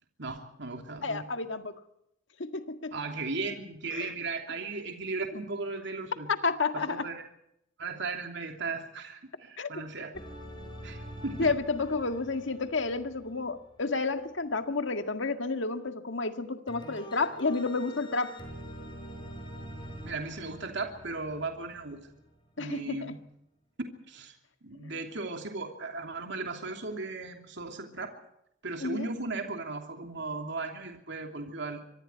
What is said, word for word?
No, no me gusta. Eh, no. A mí tampoco. Ah, qué bien, qué bien. Mira, ahí equilibraste un poco los de Taylor Swift. Ahora estás en el medio, estás balanceada. Sí, a mí tampoco me gusta y siento que él empezó como, o sea, él antes cantaba como reggaetón, reggaetón y luego empezó como a irse un poquito más por el trap y a mí no me gusta el trap. Mira, a mí sí me gusta el trap, pero Bad Bunny no me gusta. Y, de hecho, sí, pues, a Maluma le pasó eso, que empezó a hacer trap, pero según yo Uh-huh. fue una época, ¿no? Fue como dos años y después volvió al,